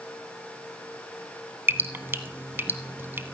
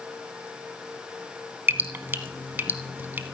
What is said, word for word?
(no speech)